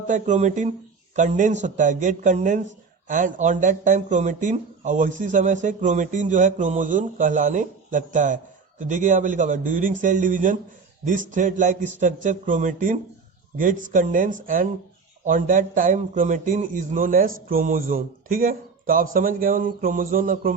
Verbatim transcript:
होता है chromatin condense होता है, gate condense, and on that time chromatin, और उसी समय से क्रोमेटिन जो है क्रोमोजोम कहलाने लगता है। तो देखिए यहाँ पे लिखा हुआ है during cell division this thread like structure chromatin gets condense and on that time chromatin is known as chromosome. ठीक है, तो आप समझ गए होंगे क्रोमोजोम और